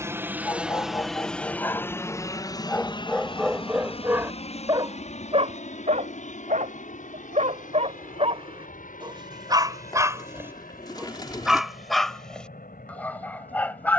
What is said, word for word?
(no speech)